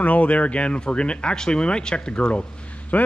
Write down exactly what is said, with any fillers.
I don't know there again if we're gonna, actually we might check the girdle.